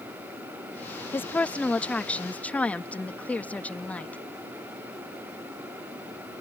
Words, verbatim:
His personal attractions triumphed in the clear, searching light.